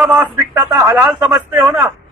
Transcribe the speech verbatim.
मांस बिकता था, हलाल समझते हो ना।